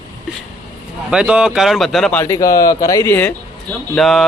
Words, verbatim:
ભાઈ તો કારણ બધાને પાર્ટી કરાવી દી હે